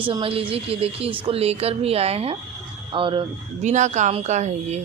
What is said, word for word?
समझ लीजिए कि देखिए इसको लेकर भी आए हैं और बिना काम का है ये।